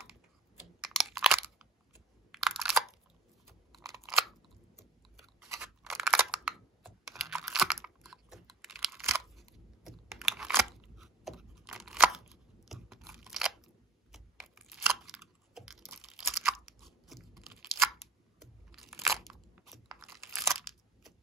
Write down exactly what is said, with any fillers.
(no speech)